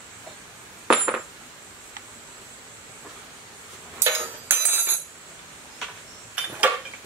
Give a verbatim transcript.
(no speech)